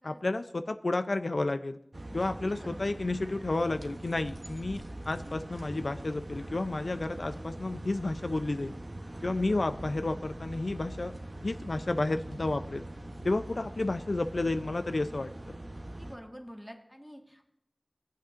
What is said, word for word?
आपल्याला स्वतः पुढाकार घ्यावा लागेल किंवा आपल्याला स्वतः एक इनिशिएटिव्ह ठेवावा लागेल, की नाही मी आजपासून माझी भाषा जपेल किंवा माझ्या घरात आजपासून हीच भाषा बोलली जाईल किंवा मी वा बाहेर वापरताना ही भाषा हीच भाषा बाहेरसुद्धा वापरेल. तेव्हा कुठं आपली भाषा जपली जाईल मला तरी असं वाटतं. अगदी बरोबर बोललात आणि